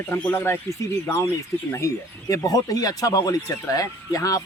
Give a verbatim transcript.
हमको लग रहा है किसी भी गांव में स्थित नहीं है। ये बहुत ही अच्छा भौगोलिक क्षेत्र है। यहाँ आप